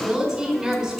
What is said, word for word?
Agility, nervous